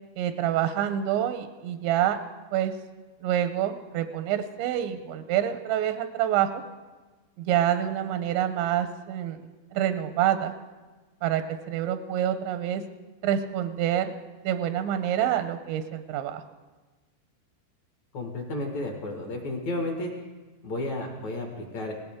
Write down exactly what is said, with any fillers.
eh, trabajando y y ya, pues, luego reponerse y volver otra vez al trabajo, ya de una manera más, em, renovada, para que el cerebro pueda otra vez responder de buena manera a lo que es el trabajo. Completamente de acuerdo. Definitivamente voy a voy a aplicar